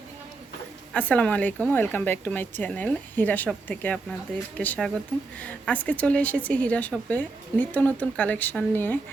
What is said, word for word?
আসসালামু আলাইকুম, welcome back to my channel Hira shop থেকে আপনাদেরকে স্বাগতম। আজকে চলে এসেছি হীরা শপে নিত্য নতুন কালেকশন নিয়ে।